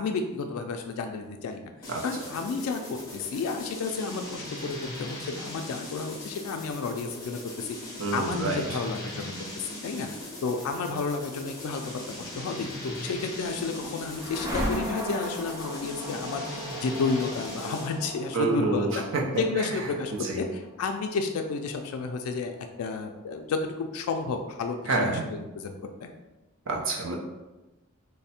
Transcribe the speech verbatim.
আমি ব্যক্তিগতভাবে আসলে জানতে দিতে চাই না। আচ্ছা, আমি যা করতেছি আমি সেটা হচ্ছে আমার কর্তব্য করতে হচ্ছে না, আমার যা করা হচ্ছে সেটা আমি আমার অডিয়েন্সের জন্য করতেছি, আমার নিজের ভালো লাগার জন্য করতেছি, তাই না? তো আমার ভালো লাগার জন্য একটু হালকা পাতলা করতে হবে। তো সেই ক্ষেত্রে আসলে কখনো আমি চেষ্টা করি না যে আসলে আমার অডিয়েন্সকে আমার যে দৈন্যতা বা আমার যে আসলে দুর্বলতা এগুলো আসলে প্রকাশ করতে। আমি চেষ্টা করি যে সবসময় হচ্ছে যে একটা যতটুকু সম্ভব ভালো আসলে রিপ্রেজেন্ট করতে। আচ্ছা।